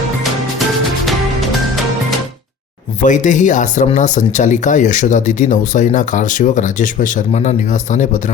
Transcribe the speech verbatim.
વૈદેહી આશ્રમના સંચાલિકા યશોદા દીદી નવસારીના કારસેવક રાજેશભાઈ શર્માના નિવાસસ્થાને પધરામણી